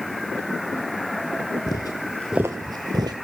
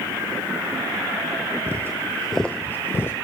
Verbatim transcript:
(no speech)